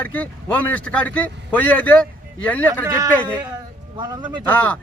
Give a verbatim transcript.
Home minister కాడికి పోయేది ఇవన్నీ అక్కడ చెప్పేది.